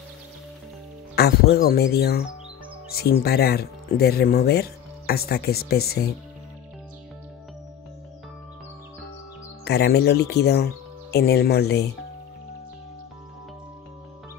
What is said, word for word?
A fuego medio, sin parar de remover hasta que espese. Caramelo líquido en el molde.